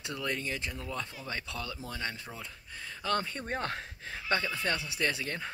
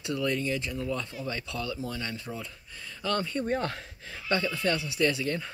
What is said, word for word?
To the Leading Edge and the life of a pilot. My name's Rod. Um, here we are, back at the Thousand Stairs again.